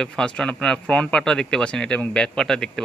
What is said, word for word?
first one আপনারা front পার্টটা দেখতে পাচ্ছেন এটা এবং ব্যাক পার্টটা দেখতে